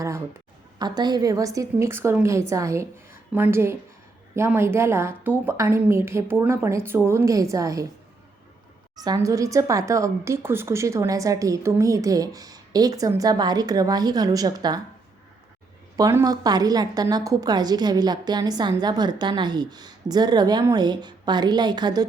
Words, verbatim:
आहोत. आता हे व्यवस्थित मिक्स करून घ्यायचं आहे. म्हणजे या मैद्याला तूप आणि मीठ हे पूर्णपणे चोळून घ्यायचं आहे. सांजोरीचं पातळ अगदी खुसखुशीत होण्यासाठी तुम्ही इथे एक चमचा बारीक रवाही घालू शकता. पण मग पारी लाटताना खूप काळजी घ्यावी लागते आणि सांजा भरता नाही. जर रव्यामुळे पारीला एखादं